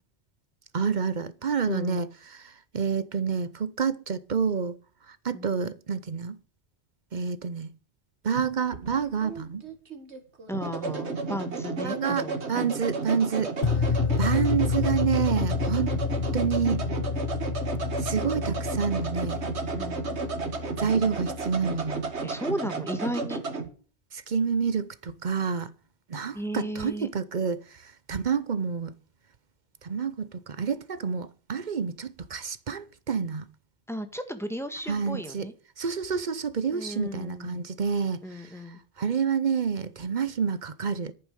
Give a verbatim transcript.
あるある。パールのね、うん。えっとね、フォカッチャと、あと、なんていうの、えっとね、バーガー、バーガーパンああ、パンツね。バーガー、バンズ、バンズ、バンズがね、本当にすごいたくさんのね、うん。材料が必要なのよ。え、そうなの意外に。スキムミルクとか、なへんかとにえ。かく卵も、卵とか、あれってなんかもう、ある意味ちょっと菓子パンみたいなあ、ちょっとブリオッシュっぽ感じ。いよね。そうそうそうそうそう、ブリオうッシュみたいな感ん。じで、うんうん。あれはね、手間暇かかる。